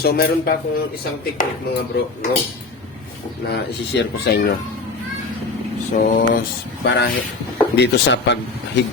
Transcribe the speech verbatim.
So meron pa akong isang technique mga bro, no, na isi-share ko sa inyo. So para dito sa paghig